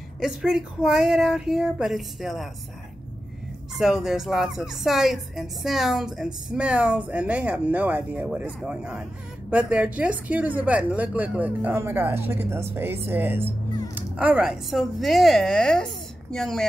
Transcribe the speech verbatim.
It's pretty quiet out here, but it's still outside. So there's lots of sights and sounds and smells, and they have no idea what is going on. But they're just cute as a button. Look, look, look. Oh my gosh, look at those faces. All right, so this young man